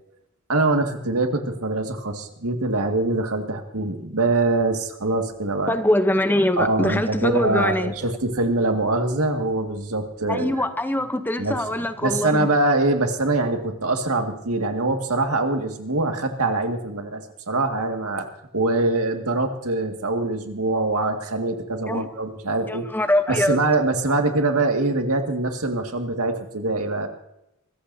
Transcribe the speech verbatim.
انا وانا في ابتدائي كنت في مدرسه خاصه، جيت الاعدادي دخلت حكومي، بس خلاص كده بقى. فجوة زمنية بقى، اه دخلت احنا كده فجوة بقى، زمنية. شفتي فيلم لا مؤاخذه هو بالظبط ايوه ايوه، كنت لسه نفس. هقول لك بس انا والله. بقى ايه، بس انا يعني كنت اسرع بكتير، يعني هو بصراحه اول اسبوع خدت على عيني في المدرسه بصراحه، يعني ما واتضربت في اول اسبوع واتخانقت كذا يا مره ومش عارف يا ايه. نهار بس ابيض. بعد بس بعد كده بقى ايه، رجعت لنفس النشاط بتاعي في ابتدائي بقى.